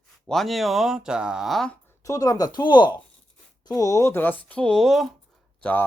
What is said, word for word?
일이에요. 자, 이 들어갑니다. 이. 이 들어갔어. 이. 자,